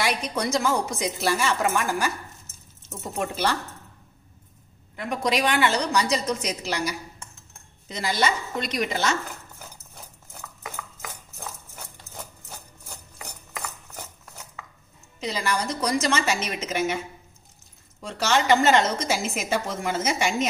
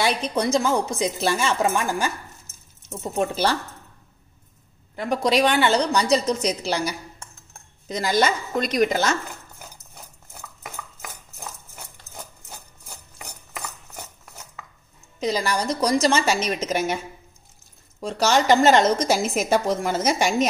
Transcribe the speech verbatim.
காய்க்கு கொஞ்சமாக உப்பு சேர்த்துக்கலாங்க. அப்புறமா நம்ம உப்பு போட்டுக்கலாம். ரொம்ப குறைவான அளவு மஞ்சள் தூள் சேர்த்துக்கலாங்க. இது நல்லா குலுக்கி விட்டுறலாம். இதில் நான் வந்து கொஞ்சமாக தண்ணி விட்டுக்கிறேங்க. ஒரு கால் டம்ளர் அளவுக்கு தண்ணி சேர்த்தா போதுமானதுங்க. தண்ணி